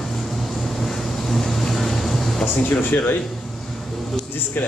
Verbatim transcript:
Tá sentindo o cheiro aí? Discreto.